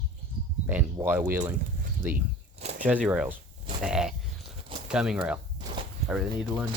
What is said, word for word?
and while wheeling the chassis rails. Coming rail. I really need to learn